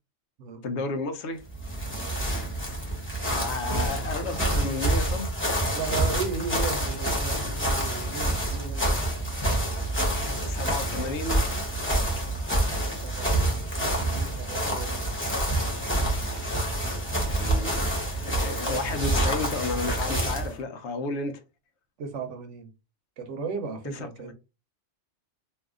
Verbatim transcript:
في الدوري المصري؟ آه، أنا أصلاً من المنيا صح؟ لا لا إيه إيه سبعة وثمانين. واحد وتسعين. طب أنا مش مش عارف، لا قول أنت. تسعة وثمانين كانت قريبة على فكرة. تسعة وثمانين.